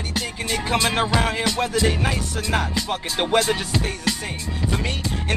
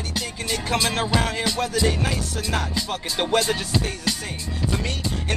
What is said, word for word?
Thinking they coming around here whether they nice or not. Fuck it, the weather just stays the same. For me,